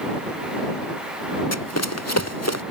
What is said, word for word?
(no speech)